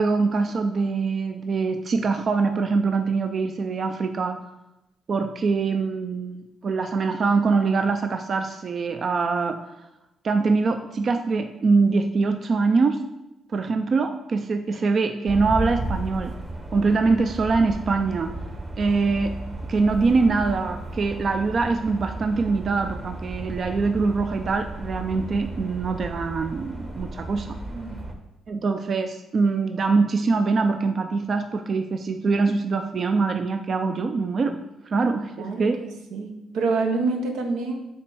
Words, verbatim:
Un caso de, de chicas jóvenes, por ejemplo, que han tenido que irse de África porque pues, las amenazaban con obligarlas a casarse, a, que han tenido chicas de dieciocho años, por ejemplo, que se, que se ve que no habla español, completamente sola en España, eh, que no tiene nada, que la ayuda es bastante limitada, porque aunque le ayude Cruz Roja y tal, realmente no te dan mucha cosa. Entonces, mmm, da muchísima pena porque empatizas, porque dices, si estuviera en su situación, madre mía, ¿qué hago yo? Me muero. Claro, claro es que... que sí. Probablemente también